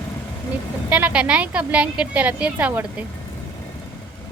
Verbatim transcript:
मी त्याला काय नाही का ब्लँकेट, त्याला तेच आवडते.